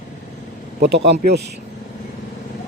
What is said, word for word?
putok ang fuse.